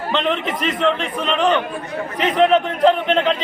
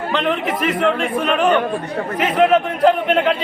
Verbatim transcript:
మన ఊరికి సీసీ రోడ్లు ఇస్తున్నాడు. సీసీ రోడ్ల గురించి రూపాయలు